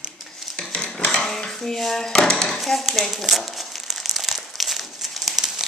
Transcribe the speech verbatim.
And we uh, calculate it up.